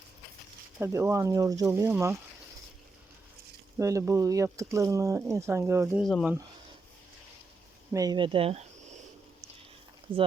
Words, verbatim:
Tabii o an yorucu oluyor ama böyle bu yaptıklarını insan gördüğü zaman meyvede,